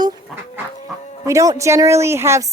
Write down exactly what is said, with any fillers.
We don't generally have